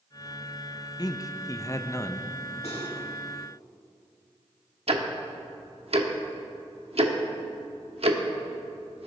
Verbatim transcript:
Ink he had none.